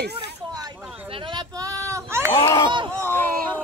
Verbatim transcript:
Settle that ball. Oh.